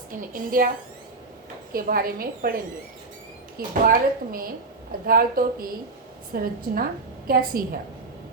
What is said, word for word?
In India के बारे में पढ़ेंगे कि भारत में अदालतों की संरचना कैसी है।